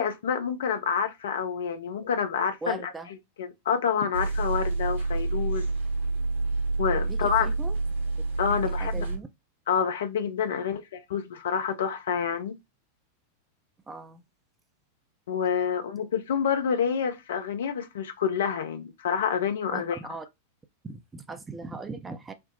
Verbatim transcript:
أسماء ممكن أبقى عارفة أو يعني ممكن أبقى عارفة وردة. الأغاني كده. اه طبعا عارفة وردة وفيروز ليكي وطبعا فيهم؟ اه أنا بتحبي بحب الأغاني؟ اه بحب جدا أغاني فيروز بصراحة تحفة يعني. اه. وأم كلثوم برضو ليا في أغانيها بس مش كلها يعني بصراحة أغاني وانا وأغاني. اه اصل هقول لك على حاجه،